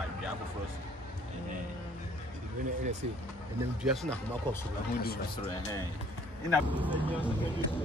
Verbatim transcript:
dua foforo so eh eh ne ele say enem dua so na homa ko so na ho du so eh eh ina